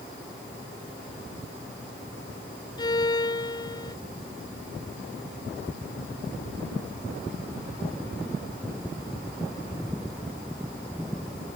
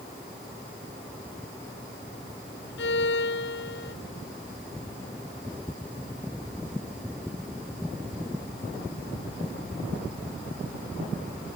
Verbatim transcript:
(no speech)